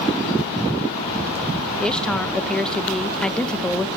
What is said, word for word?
Ishtar appears to be identical with